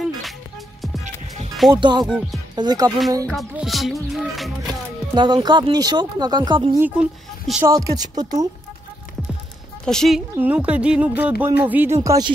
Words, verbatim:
O dagu, edhe ka bërë me kishi. Na kanë kap një shok, na kanë kap nikun, i shatë këtë shpëtu. Tashi nuk e di, nuk do të bëjmë videon, ka që